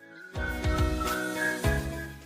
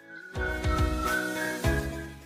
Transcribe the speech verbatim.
(no speech)